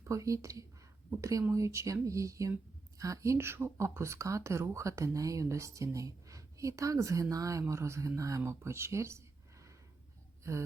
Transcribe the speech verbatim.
в повітрі, утримуючи її, а іншу опускати, рухати нею до стіни. І так згинаємо, розгинаємо по черзі